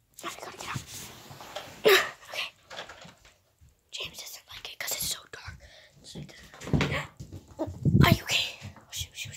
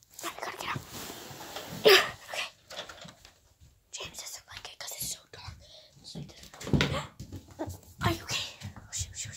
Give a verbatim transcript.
I gotta get out. Okay. James doesn't like it because it's so dark. It's like, are you okay?